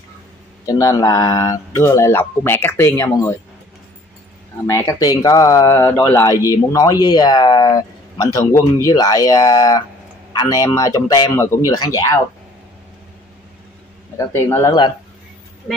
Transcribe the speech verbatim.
cho nên là đưa lại lộc của mẹ Cát Tiên nha mọi người. À, mẹ Cát Tiên có đôi lời gì muốn nói với uh, Mạnh Thường Quân với lại uh, anh em trong tem mà cũng như là khán giả không? Mẹ Cát Tiên nói lớn lên.